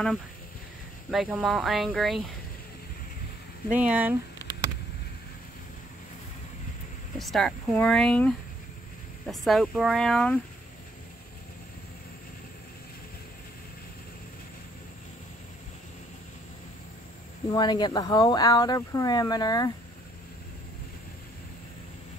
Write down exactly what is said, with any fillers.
them, make them all angry. Then just start pouring the soap around. You want to get the whole outer perimeter.